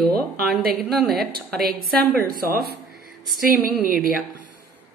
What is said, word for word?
On the internet are examples of streaming media.